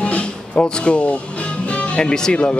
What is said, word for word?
old school N B C logo.